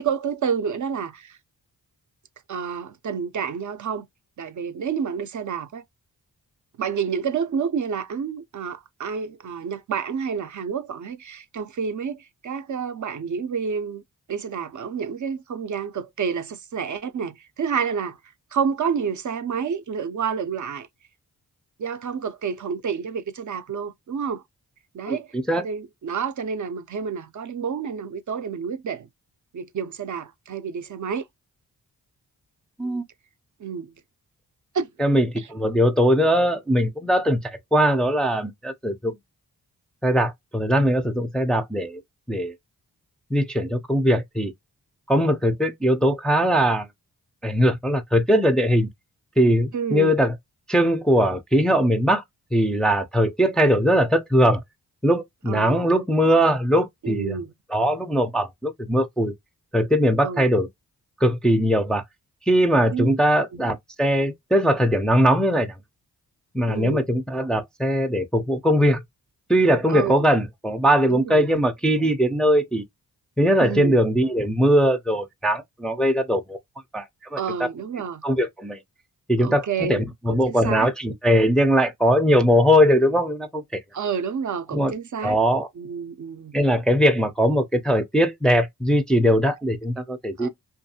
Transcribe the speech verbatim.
câu thứ tư nữa đó là à, tình trạng giao thông. Tại vì nếu như bạn đi xe đạp á, bạn nhìn những cái nước nước như là Ấn, à, ai, à, Nhật Bản hay là Hàn Quốc ấy, trong phim ấy, các uh, bạn diễn viên đi xe đạp ở những cái không gian cực kỳ là sạch sẽ nè. Thứ hai nữa là không có nhiều xe máy lượn qua lượn lại, giao thông cực kỳ thuận tiện cho việc đi xe đạp luôn, đúng không? Đấy, chính xác. Đó, cho nên là mình theo mình là có đến bốn đến năm yếu tố để mình quyết định việc dùng xe đạp thay vì đi xe máy. Ừ. Ừ. Theo mình thì một yếu tố nữa mình cũng đã từng trải qua, đó là mình đã sử dụng xe đạp. Một thời gian mình đã sử dụng xe đạp để để di chuyển cho công việc, thì có một thời tiết yếu tố khá là ảnh hưởng, đó là thời tiết và địa hình. Thì ừ. như đặc trưng của khí hậu miền Bắc thì là thời tiết thay đổi rất là thất thường, lúc nắng, lúc mưa, lúc thì gió, lúc nồm ẩm, lúc thì mưa phùn. Thời tiết miền Bắc thay đổi cực kỳ nhiều, và khi mà chúng ta đạp xe rớt vào thời điểm nắng nóng như này chẳng, mà nếu mà chúng ta đạp xe để phục vụ công việc, tuy là công việc có gần, có ba đến bốn cây, nhưng mà khi đi đến nơi thì thứ nhất là trên đường đi để mưa rồi nắng, nó gây ra đổ mồ hôi, và nếu mà chúng ta ờ, công việc của mình thì chúng okay. ta không thể một bộ quần áo chỉnh tề nhưng lại có nhiều mồ hôi được, đúng không? Chúng ta không thể. Ừ, đúng rồi, cũng chính xác. Đó. Ừ, ừ. Nên là cái việc mà có một cái thời tiết đẹp, duy trì đều đặn để chúng ta có thể duy